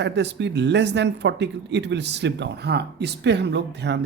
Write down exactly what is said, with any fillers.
at the speed less than forty it will slip down. हाँ, इस पे हम लोग ध्यान